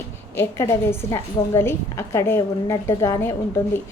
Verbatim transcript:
ఎక్కడ వేసిన గొంగలి అక్కడే ఉన్నట్టుగానే ఉంటుంది.